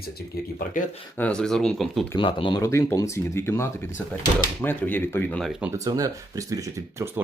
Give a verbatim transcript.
Тільки який паркет з візерунком. Тут кімната номер один, повноцінні дві кімнати, п'ятдесят п'ять квадратних метрів, є відповідно навіть кондиціонер, трьохстворчаті